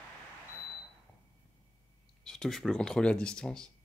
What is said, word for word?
Surtout que je peux le contrôler à distance.